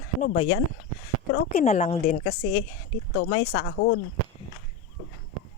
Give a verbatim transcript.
Ano ba yan? Pero okay na lang din kasi dito may sahod.